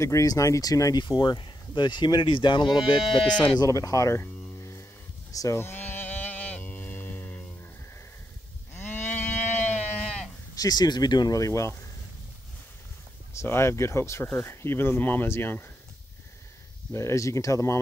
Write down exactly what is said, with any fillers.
degrees, ninety-two, ninety-four. The humidity's down a little bit, but the sun is a little bit hotter. So she seems to be doing really well. So I have good hopes for her, even though the mama is young. But as you can tell, the mama